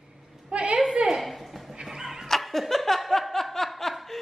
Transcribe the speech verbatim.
What is it?